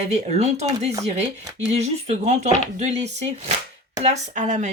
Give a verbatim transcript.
avez longtemps désiré. Il est juste grand temps de laisser place à la magie.